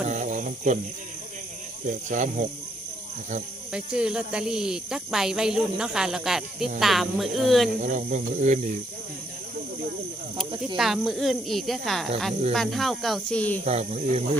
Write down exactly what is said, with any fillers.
อน้ำก้นแปดสามหกนะครับไปซื้อลอตเตอรี่จักใบวัยรุ่นเนาะค่ะแล้วก็ติดตามมืออื่นลองเบิ่งมืออื่นอีกเขาก็ติดตามมืออื่นอีกด้วยค่ะอันปันเท่าเก่าซีครับมืออื่น